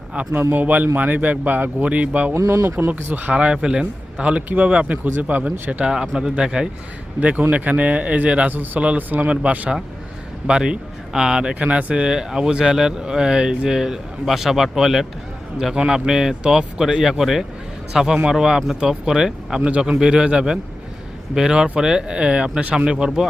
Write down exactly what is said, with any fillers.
আপনার mobile, money bag বা ঘড়ি বা অন্য অন্য কোনো কিছু হারায় ফেলেন, তাহলে কিভাবে আপনি খুঁজে পাবেন সেটা আপনাদের দেখাই। দেখুন এখানে এই যে রাসূল সাল্লাল্লাহু আলাইহি সাল্লামের বাসা বাড়ি, আর এখানে আছে আবু জাহেলের এই যে বাসা বা টয়লেট। যখন আপনি তওয়াফ করে ইয়া করে সাফা মারওয়া আপনি তওয়াফ করে আপনি যখন বের হয়ে যাবেন, বের হওয়ার পরে আপনার সামনে পড়বো